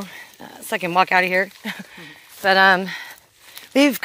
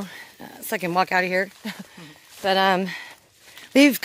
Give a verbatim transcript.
uh, so I can walk out of here. But um, we've